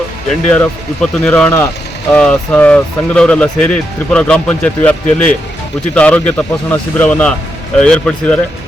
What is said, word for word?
N D R F ವಿಪತ್ತು ನಿರ್ವಹಣಾ ಸಂಘದವರೆಲ್ಲ ಸೇರಿ ತ್ರಿಪುರ ಗ್ರಾಮ ಪಂಚಾಯತ್ ವ್ಯಾಪ್ತಿಯಲ್ಲಿ ಉಚಿತ ಆರೋಗ್ಯ ತಪಾಸಣಾ ಶಿಬಿರವನ್ನು ಏರ್ಪಡಿಸಿದ್ದಾರೆ.